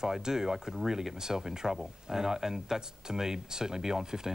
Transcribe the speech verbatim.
If I do, I could really get myself in trouble, and, I, and that's, to me, certainly beyond fifteen